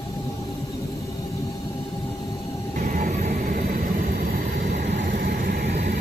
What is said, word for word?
(no speech)